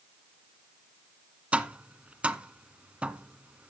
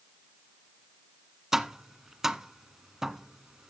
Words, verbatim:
(no speech)